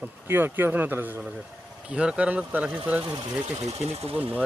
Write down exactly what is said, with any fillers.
কিহৰ কিহৰ কাৰণে তালাচী চলাইছে কিহৰ কাৰণে তালাচী চলাইছে বিশেষকৈ সেইখিনি ক'ব নোৱাৰে।